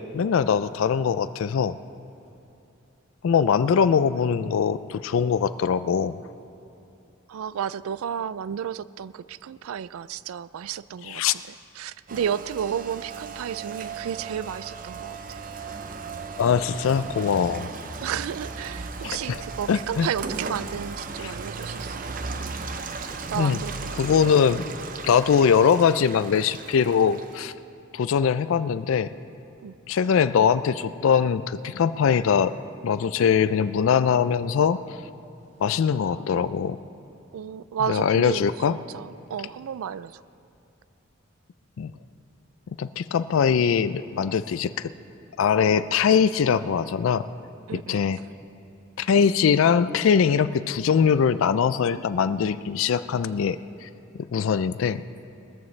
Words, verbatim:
맨날 나도 다른 거 같아서 한번 만들어 먹어보는 것도 좋은 것 같더라고. 아, 맞아. 너가 만들어줬던 그 피칸파이가 진짜 맛있었던 것 같은데. 근데 여태 먹어본 피칸파이 중에 그게 제일 맛있었던 것 같아. 아, 진짜? 고마워. 혹시 그거 피칸파이 어떻게 만드는지 좀 알려줄 수 있어? 나 음, 만들어 볼게. 그거는 나도 여러 가지 막 레시피로 도전을 해봤는데, 응. 최근에 너한테 줬던 그 피칸파이가 나도 제일 그냥 무난하면서 맛있는 것 같더라고. 어, 내가 맞아. 그게 알려줄까? 진짜. 어, 한 번만 알려줘. 음, 일단 피칸파이 만들 때 이제 그 아래 타이지라고 하잖아. 응, 응. 이제 타이지랑 필링 이렇게 두 종류를 나눠서 일단 만들기 시작하는 게 우선인데,